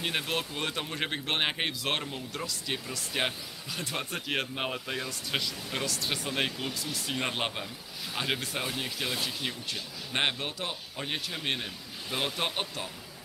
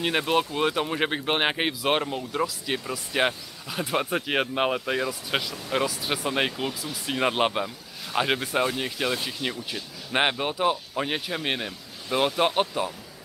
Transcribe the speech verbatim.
Nebylo kvůli tomu, že bych byl nějaký vzor moudrosti, prostě dvacetijednoletý roztřes, roztřesený kluk s ústí nad labem a že by se od něj chtěli všichni učit. Ne, bylo to o něčem jiném. Bylo to o tom,